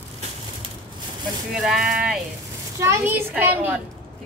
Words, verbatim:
มันคืออะไร Chinese candy